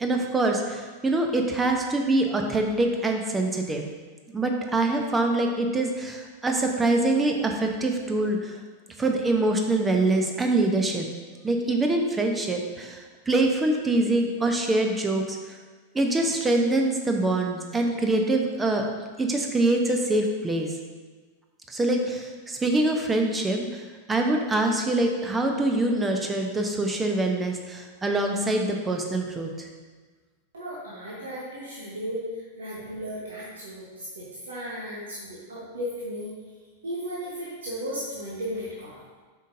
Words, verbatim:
And of course, you know, it has to be authentic and sensitive. But I have found like it is a surprisingly effective tool for the emotional wellness and leadership. Like even in friendship, playful teasing or shared jokes, it just strengthens the bonds and creative uh, it just creates a safe place. So like speaking of friendship, I would ask you like how do you nurture the social wellness alongside the personal growth? You know, I try to schedule regular catch-ups with friends who will uplift me, even if it's just twenty minute call.